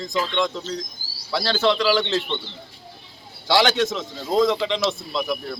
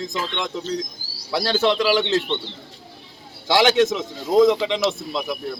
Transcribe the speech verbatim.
సంవత్సరాలు తొమ్మిది పన్నెండు సంవత్సరాలకు లేచిపోతుంది. చాలా కేసులు వస్తున్నాయి, రోజు ఒకటన్నా వస్తుంది మా సభ్యులు